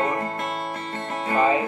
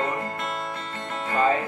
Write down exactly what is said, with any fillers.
five,